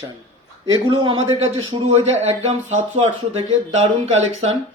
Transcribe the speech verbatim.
এগুলো আমাদের কাছে শুরু হয়ে যায় একদম সাতশো আটশো থেকে। দারুণ কালেকশন।